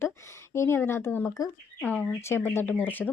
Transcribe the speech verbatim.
ഇനി അതിനകത്ത് നമുക്ക് ചേമ്പും തണ്ട് മുറിച്ചതും